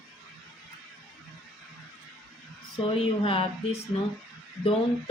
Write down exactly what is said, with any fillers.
So you have this, no, don't